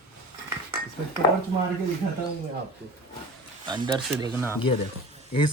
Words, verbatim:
इसमें टॉर्च मार के दिखाता हूँ मैं आपको, अंदर से देखना। ये देखो, इस